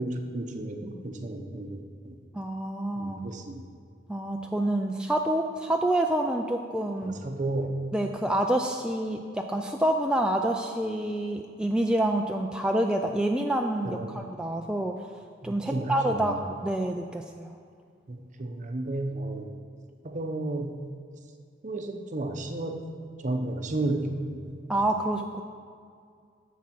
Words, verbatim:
작품 중에도 괜찮은 그런 것 음, 아, 그렇습니다. 아, 저는 사도? 사도에서는 아, 조금, 사도, 네, 그 아저씨, 약간 수더분한 아저씨 이미지랑은 좀 다르게, 나- 예민한 역할로 어, 나와서 좀 그렇긴 하죠. 색다르다고, 네, 느꼈어요. 그렇긴 한데, 어, 사도, 사도에서 좀 아쉬워, 저한테 아쉬움을 느꼈거든요. 아, 그러셨구나.